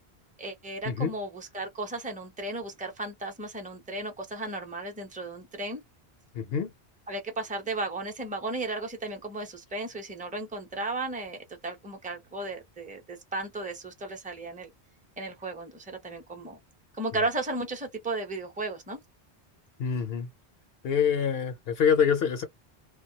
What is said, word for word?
Era Ujú. como buscar cosas en un tren o buscar fantasmas en un tren o cosas anormales dentro de un tren. Ujú. Había que pasar de vagones en vagones y era algo así también como de suspenso y si no lo encontraban, eh, total como que algo de, de, de espanto, de susto le salía en el, en el juego. Entonces era también como, como que ahora se usan mucho ese tipo de videojuegos, ¿no? Ujú. Eh, fíjate que ese, ese-